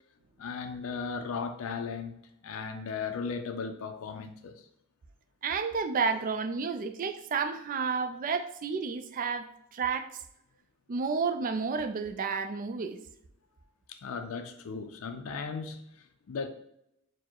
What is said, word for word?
and uh, raw talent and uh, relatable performances. And the background music, like somehow web series have tracks more memorable than movies. Ah, that's true. Sometimes the